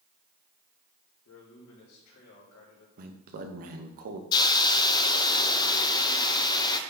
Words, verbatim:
My blood ran cold.